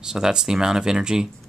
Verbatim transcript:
So that's the amount of energy